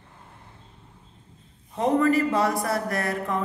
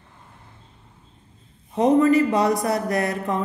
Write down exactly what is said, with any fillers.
How many balls are there? Count